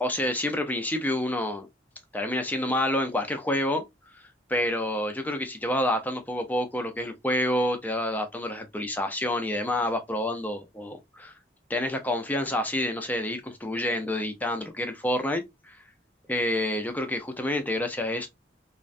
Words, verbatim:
o sea, siempre al principio uno termina siendo malo en cualquier juego, pero yo creo que si te vas adaptando poco a poco lo que es el juego, te vas adaptando a las actualizaciones y demás, vas probando o tenés la confianza así de, no sé, de ir construyendo, editando lo que era el Fortnite, eh, yo creo que justamente gracias a eso